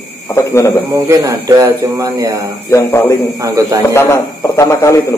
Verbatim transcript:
Apa gimana, Pak? Mungkin ada, cuman ya yang paling anggotanya pertama pertama kali itu